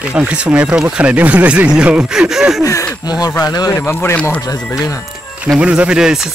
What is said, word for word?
ओंख्रि संनायफ्रावबो खानायदों मोनबाय जोंनियाव महरफ्रानो ओरैबा बरिया महर जाजोब्बाय जोंना नोंबो नुजाफैदो एसे